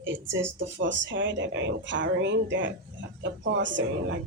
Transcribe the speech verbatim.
It is the first hair that I am carrying that a person like